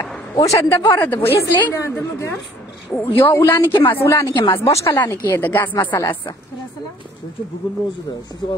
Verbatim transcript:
O'shanda bor edi bu, eslang. Yo, ularniki emas, ularniki emas, boshqalarniki edi gaz masalasi. Chunki bugunning o'zida